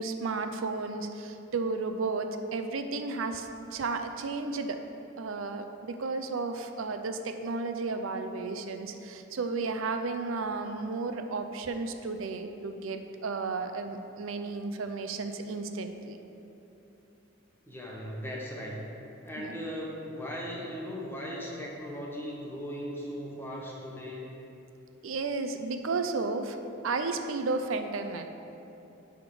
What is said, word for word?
smartphones to robots, everything has cha- changed uh, because of uh, this technology evaluations. So we are having uh, more options today to get uh, um, many informations instantly. Yeah, that's right. And Yeah. uh, why, you know, why is technology growing so fast today? Yes, because of high speed of internet.